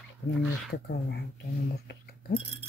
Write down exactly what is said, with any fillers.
Немножко какао, то она может ускакать.